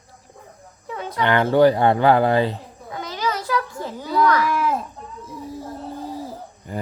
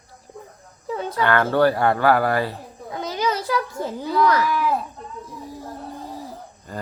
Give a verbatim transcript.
อ่านด้วยอ่านว่าอะไรทำไมพี่มันชอบเขียนมั่ว